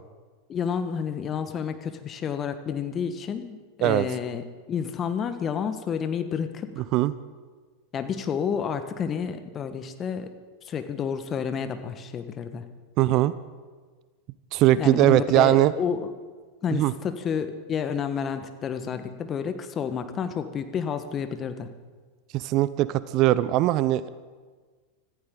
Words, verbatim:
Yalan, hani, yalan söylemek kötü bir şey olarak bilindiği için, Evet. eee, insanlar yalan söylemeyi Hı bırakıp, hı. ya birçoğu artık hani böyle işte sürekli doğru söylemeye de başlayabilirdi. Hı hı. Sürekli Yani de bunu evet yani. böyle o Hı hani hı. statüye önem veren tipler özellikle böyle kısa olmaktan çok büyük bir haz duyabilirdi. Kesinlikle katılıyorum ama hani